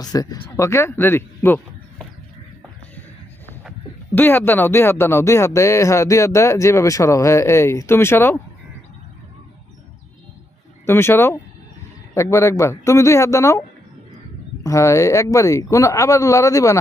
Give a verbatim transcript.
okay ready go দুই হাত দাও দুই হাত দাও দুই হাত দে হ্যাঁ দুই হাত দে যেভাবে সরাও হ্যাঁ এই তুমি সরাও তুমি সরাও একবার একবার তুমি দুই হাত দাও হ্যাঁ একবারই কোনো আবার লড়া দিবা না